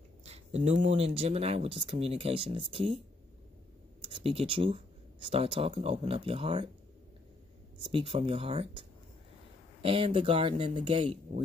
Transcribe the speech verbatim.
The new moon in Gemini, which is communication, is key. Speak your truth. Start talking. Open up your heart. Speak from your heart. And the garden and the gate.